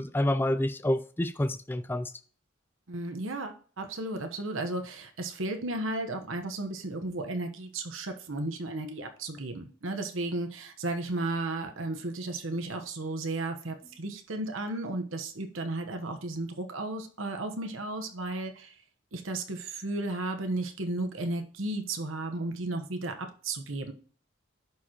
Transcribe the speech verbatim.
einfach mal dich auf dich konzentrieren kannst. Hm, ja, absolut, absolut. Also, es fehlt mir halt auch einfach so 'n bisschen irgendwo Energie zu schöpfen und nicht nur Energie abzugeben, ne? Deswegen sage ich mal, ähm, fühlt sich das für mich auch so sehr verpflichtend an und das übt dann halt einfach auch diesen Druck aus äh, auf mich aus, weil ich das Gefühl habe, nicht genug Energie zu haben, um die noch wieder abzugeben.